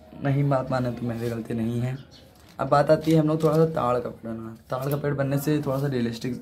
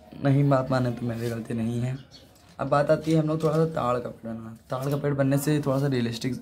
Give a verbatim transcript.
नहीं बात माने तो मेरी गलती नहीं है। अब बात आती है हम लोग थोड़ा सा ताड़ का पेड़ बनाना। ताड़ का पेड़ बनने से थोड़ा सा रियलिस्टिक